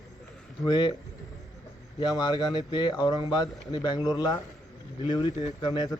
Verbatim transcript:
धुळे या मार्गाने ते औरंगाबाद आणि बँगलोरला डिलिव्हरी ते करण्याचं